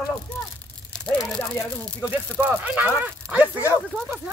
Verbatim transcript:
Hé, mais derrière, vous picoter, c'est toi. Verse, regarde.